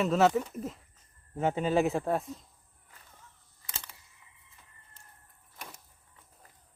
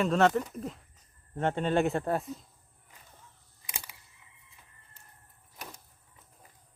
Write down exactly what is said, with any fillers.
Doon natin, doon natin nilagay sa taas.